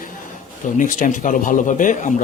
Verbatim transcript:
তো next time থেকে আরও ভালোভাবে আমরা